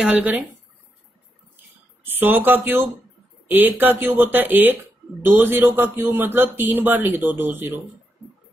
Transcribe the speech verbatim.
हल करें। सौ का क्यूब, एक का क्यूब होता है एक, दो जीरो का क्यूब मतलब तीन बार लिख दो दो जीरो,